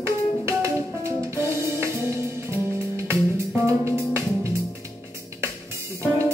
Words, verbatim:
(no speech)